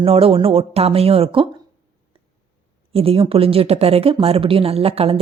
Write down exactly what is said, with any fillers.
ஒன்றோட ஒன்று ஒட்டாமையும் இருக்கும். இதையும் புழிஞ்சு விட்ட பிறகு மறுபடியும் நல்லா கலந்து